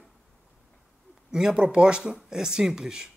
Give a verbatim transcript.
minha proposta é simples.